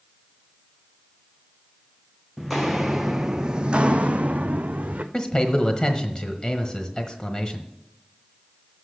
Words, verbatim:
Chris paid little attention to Amos's exclamation.